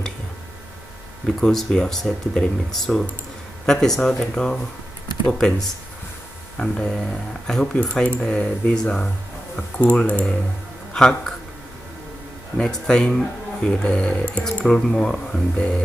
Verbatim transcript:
here because we have set the limit. So that is how the door opens, and uh, I hope you find uh, this uh, a cool uh, hack. Next time we'll uh, explore more on the